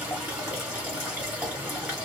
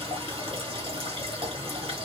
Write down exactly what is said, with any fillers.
(no speech)